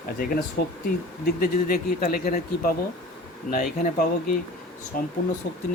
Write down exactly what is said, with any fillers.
আচ্ছা, এখানে শক্তির দিক দিয়ে যদি দেখি তাহলে এখানে কি পাবো না, এখানে পাবো কি সম্পূর্ণ শক্তি